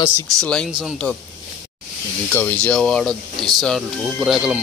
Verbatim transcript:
Six lines ఉంటుంది. ఇంకా విజయవాడ దిశ రూపురేఖలు